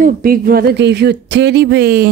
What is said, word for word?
Your big brother gave you a teddy bear.